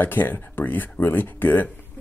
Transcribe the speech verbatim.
I can breathe really good.